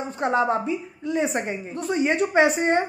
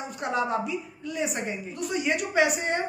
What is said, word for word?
उसका लाभ आप भी ले सकेंगे। दोस्तों ये जो पैसे हैं